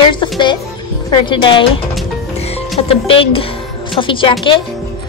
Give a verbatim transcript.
Here's the fit for today. Got the big fluffy jacket.